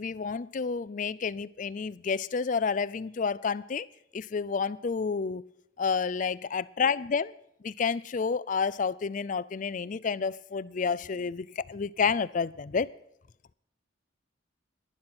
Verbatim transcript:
we want to make any any guests are arriving to our country, if we want to uh, like attract them, we can show our South Indian, North Indian, any kind of food we are sure we, ca- we can attract them, right?